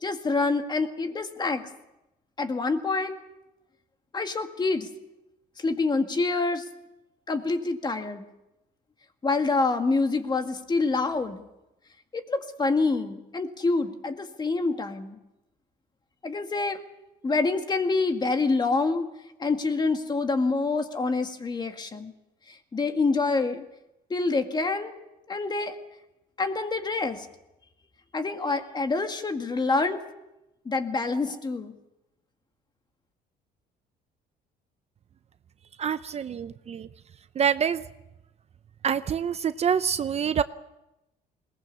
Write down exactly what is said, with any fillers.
just run and eat the snacks. At one point, I saw kids sleeping on chairs, completely tired, while the music was still loud. It looks funny and cute at the same time. I can say weddings can be very long, and children show the most honest reaction. They enjoy till they can, and they and then they rest. I think all adults should learn that balance too. Absolutely. That is, I think, such a sweet